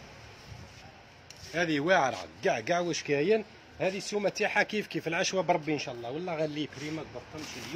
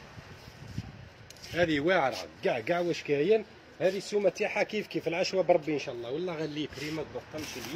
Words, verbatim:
هذه واعره كاع كاع واش كاين. هذه السومه تاعها كيف كيف العشوه بربي ان شاء الله، ولا غنلي بريمات باغا تمشي.